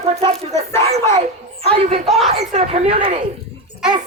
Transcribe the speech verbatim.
protect you. The same way how you can go out into the community and